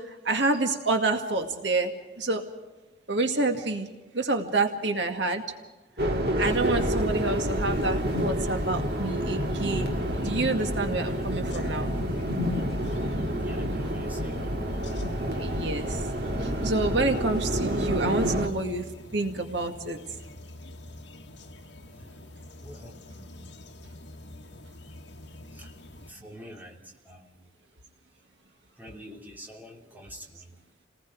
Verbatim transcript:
I have these other thoughts there. So recently, because of that thing I had, I don't want somebody else to have that thoughts about me again. Do you understand where I'm coming from now? Yeah, I get what you're saying. Yes. So when it comes to you, I want to know what you think about it. Well, for me, right, um, probably okay. Someone comes to me.